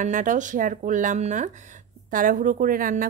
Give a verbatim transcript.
রান্নাটাও শেয়ার করলাম না, তাড়াহুড়ো করে রান্না